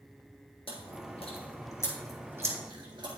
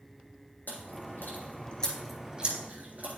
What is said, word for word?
(no speech)